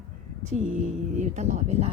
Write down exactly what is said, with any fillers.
ที่อยู่ตลอดเวลา